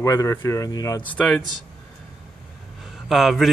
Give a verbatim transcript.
whether if you're in the United States. Uh, video